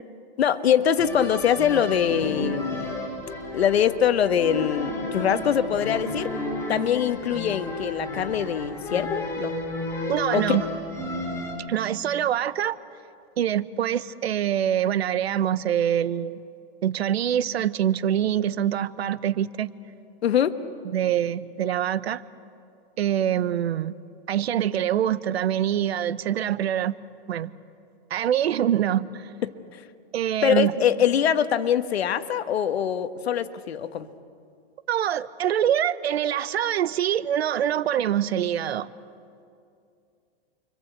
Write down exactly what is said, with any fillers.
No, y entonces cuando se hace lo de lo de esto, lo del churrasco se podría decir, también incluyen que la carne de ciervo, ¿no? No, okay. no. No, es solo vaca y después, eh, bueno, agregamos el, el chorizo, el chinchulín, que son todas partes, ¿viste? Uh-huh. de, de la vaca. Eh, hay gente que le gusta también hígado, etcétera, pero bueno, a mí no. Eh, ¿Pero es, el hígado también se asa o, o solo es cocido o cómo? No, en realidad en el asado en sí no, no ponemos el hígado.